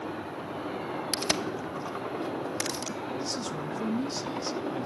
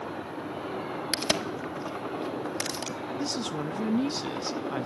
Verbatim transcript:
This is one of her nieces. I